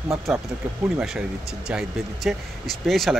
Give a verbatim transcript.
মাত্র আপনাদেরকে পূর্ণিমা শাড়ি দিচ্ছে, জাহিদ ভাই দিচ্ছে স্পেশাল